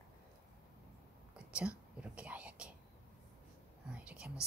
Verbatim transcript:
그쵸? 이렇게 하얗게 어, 이렇게 한번